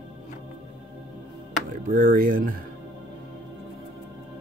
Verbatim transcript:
Librarian.